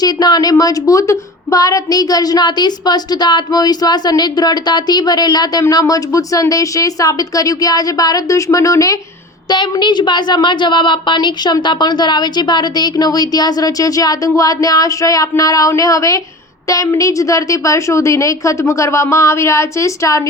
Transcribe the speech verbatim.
ચેતના અને મજબૂત ભારતની ગર્જનાથી સ્પષ્ટતા, આત્મવિશ્વાસ અને દ્રઢતાથી ભરેલા તેમના મજબૂત સંદેશે સાબિત કર્યું કે આજે ભારત દુશ્મનોને તેમની જ ભાષામાં જવાબ આપવાની ક્ષમતા પણ ધરાવે છે. ભારતે એક નવો ઇતિહાસ રચ્યો છે. આતંકવાદને આશ્રય આપનારાઓને હવે તેમની જ ધરતી પર શોધીને ખત્મ કરવામાં આવી રહ્યા છે. સ્ટાર